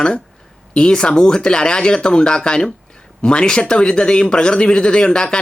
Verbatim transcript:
ആണ് ഈ സമൂഹത്തിൽ അരാജകത്വം ഉണ്ടാക്കാനും മനുഷ്യത്വ വിരുദ്ധതയും പ്രകൃതി വിരുദ്ധതയും ഉണ്ടാക്കാൻ